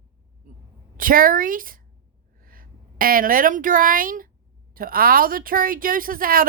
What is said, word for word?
cherries and let them drain till all the cherry juice is out